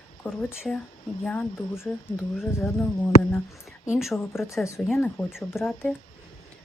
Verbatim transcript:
Коротше, я дуже-дуже задоволена. Іншого процесу я не хочу брати.